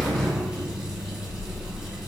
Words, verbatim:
(no speech)